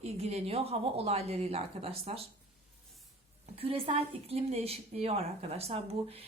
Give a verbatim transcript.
ilgileniyor hava olaylarıyla arkadaşlar. Küresel iklim değişikliği var arkadaşlar. Bu